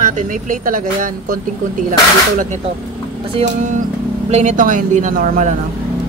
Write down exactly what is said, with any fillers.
natin, may play talaga yan, konting-kunti lang, hindi tulad nito. Kasi yung play nito ngayon hindi na normal, ano.